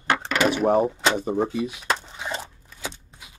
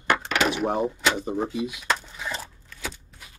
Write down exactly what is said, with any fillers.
as well as the rookies.